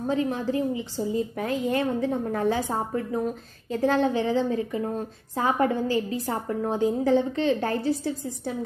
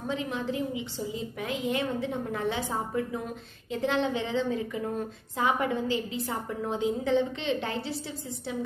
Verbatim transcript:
Summary மாதிரி உங்களுக்கு சொல்லியிருப்பேன். ஏன் வந்து நம்ம நல்லா சாப்பிடணும், எதனால் விரதம் இருக்கணும், சாப்பாடு வந்து எப்படி சாப்பிடணும், அது எந்த அளவுக்கு டைஜஸ்டிவ் சிஸ்டம்